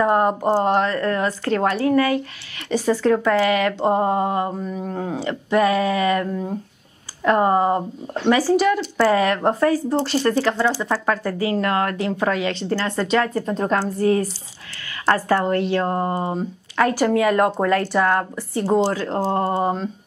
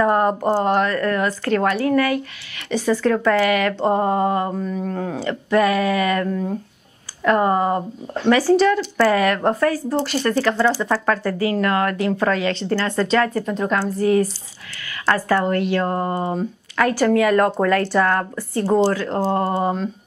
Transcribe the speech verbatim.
să uh, scriu Alinei, să scriu pe, uh, pe uh, Messenger, pe Facebook și să zic că vreau să fac parte din, uh, din proiect și din asociație, pentru că am zis asta îi, uh, aici mi-e locul, aici sigur uh,